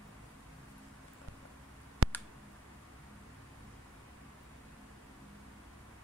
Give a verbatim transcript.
(no speech)